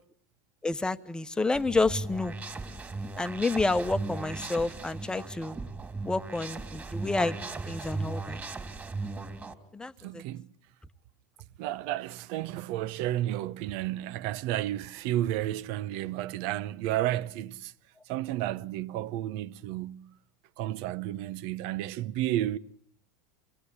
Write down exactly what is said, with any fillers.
Exactly. So let me just know, and maybe I'll work on myself and try to work on the way I do things and all that. So that was it. Okay. That, that is, thank you for sharing your opinion. I can see that you feel very strongly about it, and you are right. It's something that the couple need to come to agreement with, and there should be